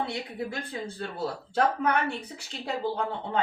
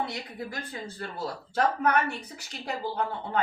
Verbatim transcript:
екіге бөлсеңіздер болады. Жалпы маған негізі кішкентай болғаны ұнайды.